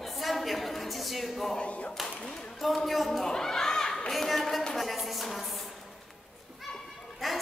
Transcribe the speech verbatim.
さんびゃくはちじゅうご、東京都。